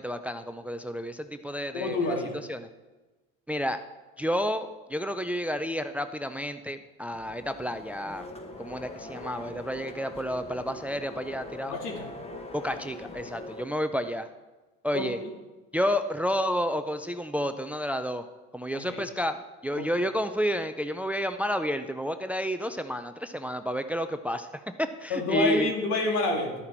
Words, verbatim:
bacana, como que de sobrevivir ese tipo de, de, de situaciones. Mira, yo, yo creo que yo llegaría rápidamente a esta playa, ¿cómo era que se llamaba? Esta playa que queda por la, por la base aérea, para allá tirado. Boca Chica. Boca Chica, exacto. Yo me voy para allá. Oye, yo robo o consigo un bote, una de las dos. Como yo sé pescar, yo, yo, yo confío en que yo me voy a ir a mar abierto y me voy a quedar ahí dos semanas, tres semanas para ver qué es lo que pasa. ¿Tú vas a ir a mar abierto?